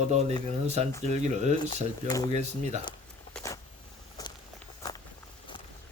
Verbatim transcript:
얻어내리는 산줄기를 살펴보겠습니다.